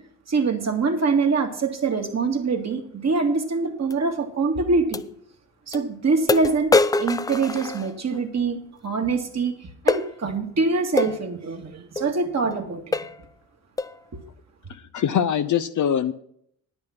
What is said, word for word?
See, when someone finally accepts the responsibility, they understand the power of accountability. So, this lesson encourages maturity, honesty, and continuous self improvement. So, I thought about it. Yeah, I just uh,